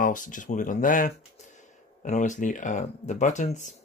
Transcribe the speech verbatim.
mouse, just move it on there. And obviously uh, the buttons.